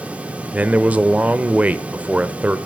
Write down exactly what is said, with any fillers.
Then there was a long wait before a third